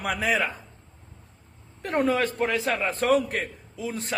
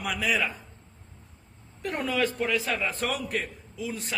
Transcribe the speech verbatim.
manera. Pero no es por esa razón que un